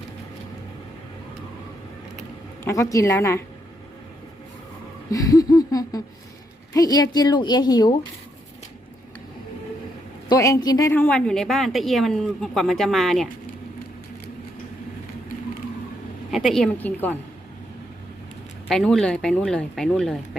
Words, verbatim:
มันก็กินแล้วนะ ให้เอียกินลูกเอียหิวตัวเองกินได้ทั้งวันอยู่ในบ้านแต่เอียมันกว่ามันจะมาเนี่ยให้แต่เอียมันกินก่อนไปนู่นเลยไปนู่นเลยไปนู่นเลย